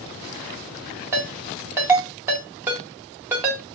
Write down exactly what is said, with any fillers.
(no speech)